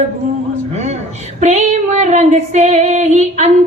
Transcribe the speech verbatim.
प्रेम रंग से ही